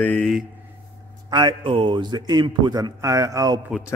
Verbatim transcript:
the I Os, the input and output